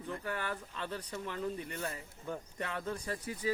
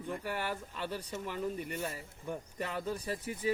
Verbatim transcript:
जो काय आज आदर्श मांडून दिलेला आहे त्या आदर्शाचीच